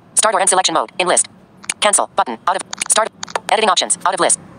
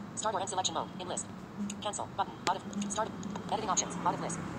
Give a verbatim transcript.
Start or end selection mode. In list. Cancel. Button. Out of. Start. Editing options. Out of list.